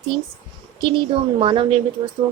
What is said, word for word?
किन्हीं दो मानव निर्मित वस्तुओं